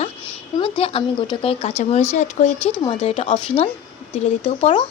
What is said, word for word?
এর মধ্যে আমি গোটা কয়েক কাঁচামরিচ অ্যাড করেছি, তোমাদের এটা অপশনাল, দিলে দিতেও পারো